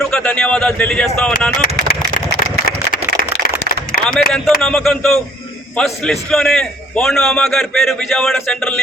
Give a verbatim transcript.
ధన్యవాదాలు తెలియజేస్తా ఉన్నాను. మా మీద ఎంతో నమ్మకంతో ఫస్ట్ లిస్ట్లోనే బోండా ఉమా గారి పేరు విజయవాడ సెంట్రల్